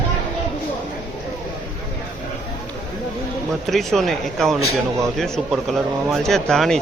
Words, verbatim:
બત્રીસો ને એકાવન રૂપિયાનો ભાવ છે. સુપર કલરમાં માલ છે. ધાણી